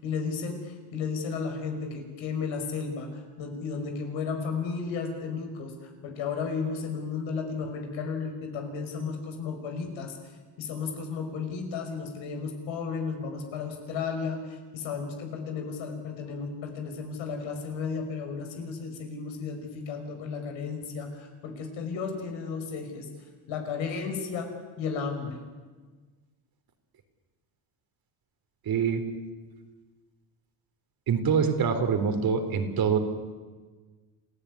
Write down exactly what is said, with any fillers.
Y le dicen, y le dicen a la gente que queme la selva don- y donde que mueran familias de micos, porque ahora vivimos en un mundo latinoamericano en el que también somos cosmopolitas y somos cosmopolitas y nos creemos pobres, nos vamos para Australia y sabemos que pertenecemos a, pertenemos- pertenecemos a la clase media, pero aún así nos seguimos identificando con la carencia, porque este Dios tiene dos ejes, la carencia y el hambre. Eh, en todo este trabajo remoto, en todo